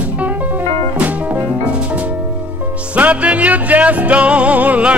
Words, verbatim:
Something you just don't learn.